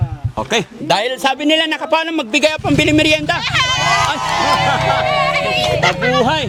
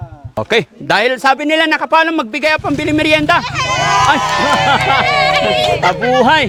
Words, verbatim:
Okay, dahil sabi nila nakapalo, magbigay ang pambili merienda. Ay, mabuhay.